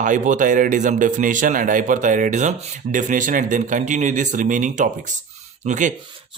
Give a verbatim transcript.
hypothyroidism definition and hyperthyroidism definition, and then continue this remaining topics. Okay.